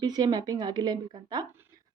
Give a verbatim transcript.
P C A mapping ಆಗಿರಲೇಬೇಕಂತ.